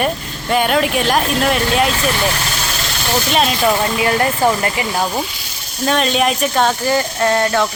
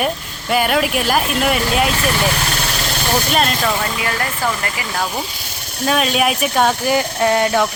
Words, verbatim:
വേറെ എവിടേക്കില്ല, ഇന്ന് വെള്ളിയാഴ്ചയല്ലേ, റോട്ടിലാണ് കേട്ടോ, വണ്ടികളുടെ സൗണ്ടൊക്കെ ഉണ്ടാവും. ഇന്ന് വെള്ളിയാഴ്ച കാക്ക് ഡോക്ടർ